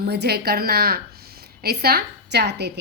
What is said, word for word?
मुझे करना ऐसा चाहते थे।